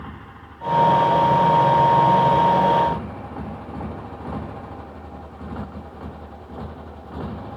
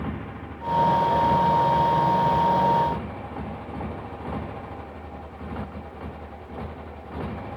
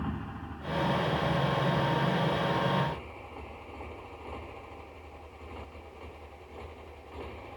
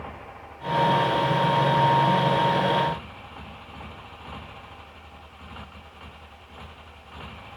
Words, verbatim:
(no speech)